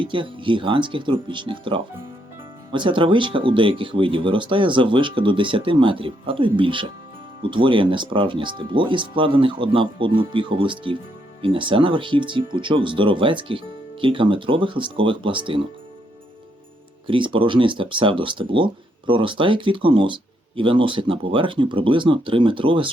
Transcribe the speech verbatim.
гігантських тропічних трав. Оця травичка у деяких видів виростає заввишки до десяти метрів, а то й більше, утворює несправжнє стебло із вкладених одна в одну піхов листків і несе на верхівці пучок здоровецьких кількаметрових листкових пластинок. Крізь порожнисте псевдостебло проростає квітконос і виносить на поверхню приблизно триметрове